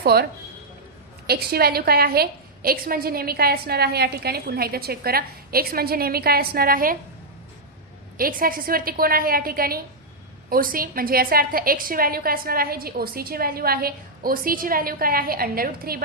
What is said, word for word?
For एक्सची value काय आहे, x म्हणजे नेहमी काय असणार आहे या ठिकाणी पुन्हा एकदा चेक करा. एक्स म्हणजे नेहमी काय असणार आहे, एक्स ऍक्सिसवरती कोण आहे या ठिकाणी ओसी, म्हणजे याचा अर्थ एक्सची व्हॅल्यू काय असणार आहे जी ओसीची व्हॅल्यू आहे. ओसीची व्हॅल्यू काय आहे अंडर रूट थ्री